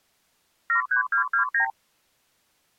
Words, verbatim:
(no speech)